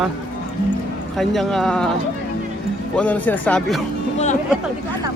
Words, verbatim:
kanyang uh, kung ano na sinasabi ko. Wala, ito, di ko alam.